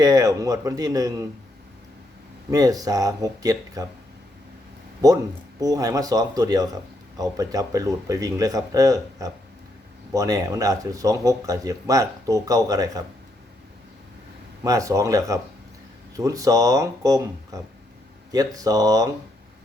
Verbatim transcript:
แก้วงวดวันที่หนึ่งเมษาหกเจ็ดครับบนปูให้มาสองตัวเดียวครับเอาไปจับไปหลุดไปวิ่งเลยครับเออครับบ่แน่มันอาจจะสองหกกับเสียมากตัวเก่าก็ได้ครับมาสองแล้วครับศูนย์สองกลมครับเจ็ดสอง